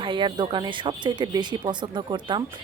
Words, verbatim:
ভাইয়ার দোকানে সবচাইতে বেশি পছন্দ করতাম।